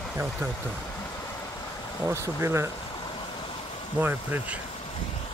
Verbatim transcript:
Evo, to je to. Ovo su bile moje priče.